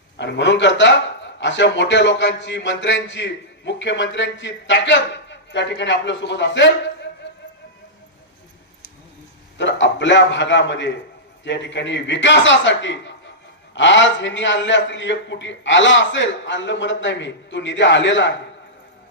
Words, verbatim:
आणि म्हणून करता अशा मोठ्या लोकांची, मंत्र्यांची, मुख्यमंत्र्यांची ताकद त्या ठिकाणी आपल्या सोबत असेल तर आपल्या भागामध्ये त्या ठिकाणी विकासासाठी आज ह्यांनी आणले असलेली एक कोटी आला असेल, आणलं म्हणत नाही मी, तो निधी आलेला आहे.